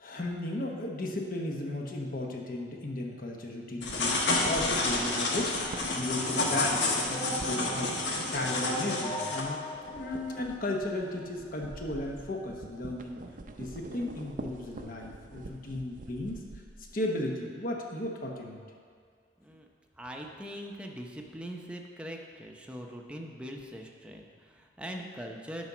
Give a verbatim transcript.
Um, you know, uh, discipline is the most important in the Indian culture. Routine creates habits, emotional balance, time management, you know. Mm, and cultural teaches control and focus. Learning discipline improves life. Routine brings stability. What your thought on it? I think discipline is correct, so routine builds strength, and culture